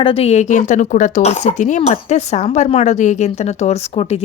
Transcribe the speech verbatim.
ಮಾಡೋದು ಹೇಗೆ ಅಂತಲೂ ಕೂಡ ತೋರಿಸಿದ್ದೀನಿ, ಮತ್ತು ಸಾಂಬಾರು ಮಾಡೋದು ಹೇಗೆ ಅಂತಲೂ ತೋರಿಸ್ಕೊಟ್ಟಿದ್ದೀನಿ.